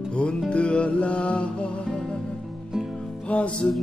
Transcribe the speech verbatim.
hồn tựa lá hoa, hoa rực